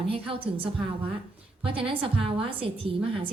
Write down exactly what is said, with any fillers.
ให้เข้าถึงสภาวะเพราะฉะนั้นสภาวะเศรษฐีมหา